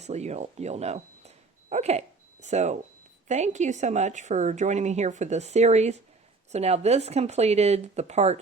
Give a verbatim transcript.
you'll, you'll know. Okay, so thank you so much for joining me here for this series. So now this completed the part